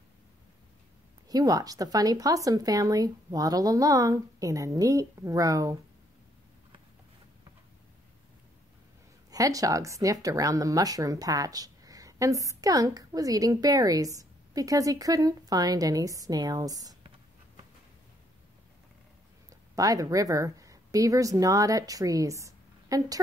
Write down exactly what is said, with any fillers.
He watched the funny possum family waddle along in a neat row. Hedgehog sniffed around the mushroom patch, and Skunk was eating berries because he couldn't find any snails. By the river, beavers gnawed at trees, and